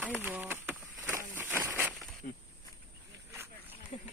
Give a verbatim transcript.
Ay, wow.